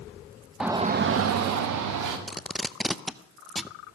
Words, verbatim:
(no speech)